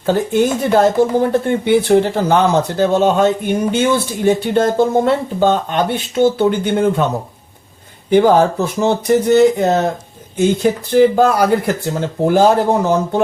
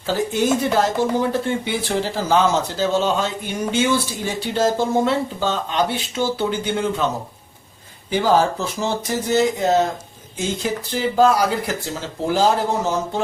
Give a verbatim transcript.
তাহলে এই যে ডাইপোল মোমেন্টটা তুমি পেয়েছো, এটা একটা নাম আছে, এটা বলা হয় ইনডিউসড ইলেকট্রিক ডাইপোল মোমেন্ট বা আবিষ্ট তড়িৎদ্বিমেরু ভ্রামক। এবার প্রশ্ন হচ্ছে যে এই ক্ষেত্রে বা আগের ক্ষেত্রে মানে পোলার এবং নন পোলার